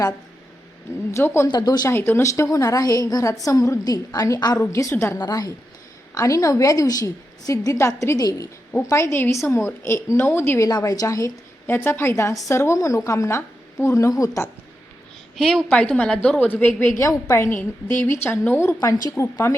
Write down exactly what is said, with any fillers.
जो कोणता दोष आहे तो नष्ट होणार आहे. घरात समृद्धी आणि आरोग्य सुधारणार आहे. आणि नवव्या दिवशी सिद्धिदात्री देवी उपाय देवीसमोर ए नऊ दिवे लावायचे आहेत. याचा फायदा सर्व मनोकामना पूर्ण होतात. हे उपाय तुम्हाला दररोज वेगवेगळ्या उपायाने देवीच्या नऊ रूपांची कृपा